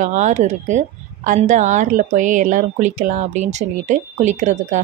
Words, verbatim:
ஆறு இருக்குது. அந்த ஆறில் போய் எல்லோரும் குளிக்கலாம் அப்படின்னு சொல்லிட்டு குளிக்கிறதுக்காக